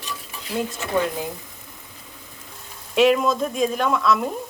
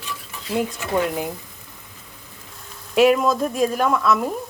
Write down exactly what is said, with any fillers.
Mixed করে নেই। এর মধ্যে দিয়ে দিলাম আমি